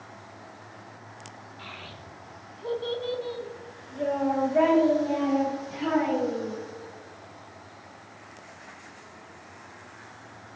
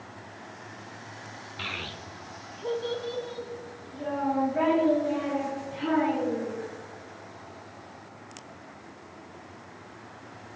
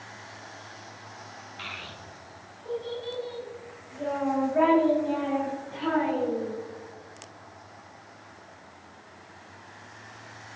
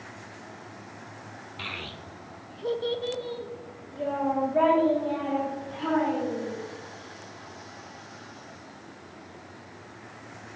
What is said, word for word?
You're running out of time.